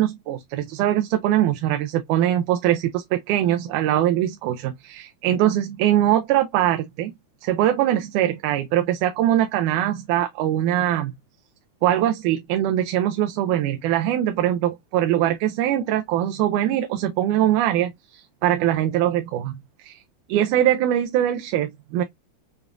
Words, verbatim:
los postres. Tú sabes que eso se pone mucho, ahora que se ponen postrecitos pequeños al lado del bizcocho. Entonces, en otra parte, se puede poner cerca ahí, pero que sea como una canasta o una o algo así, en donde echemos los souvenirs. Que la gente, por ejemplo, por el lugar que se entra, coja su souvenir o se ponga en un área para que la gente lo recoja. Y esa idea que me diste del chef, me